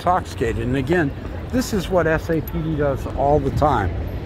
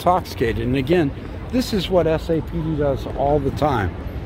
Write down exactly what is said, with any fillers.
intoxicated. And again, this is what S A P D does all the time.